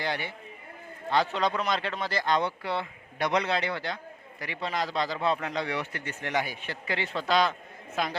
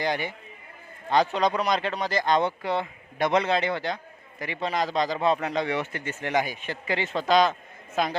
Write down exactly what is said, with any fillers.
आहे. आज सोलापूर मार्केटमध्ये आवक डबल गाडी होत्या, तरी पण आज बाजारभाव आपल्याला व्यवस्थित दिसलेला आहे. शेतकरी स्वतः सांगा